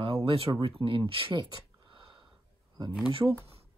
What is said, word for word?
A letter written in Czech, unusual.